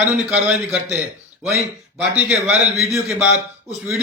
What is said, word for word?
कानूनी कार्रवाई भी करते हैं। वहीं भाटी के वायरल वीडियो के बाद उस वीडियो